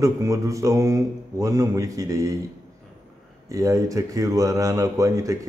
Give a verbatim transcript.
da kuma duk tsawon wannan mulki da ya yi ya yi ta kai ruwa rana kwani ta kai